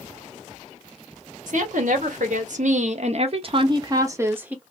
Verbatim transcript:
Santa never forgets me, and every time he passes, he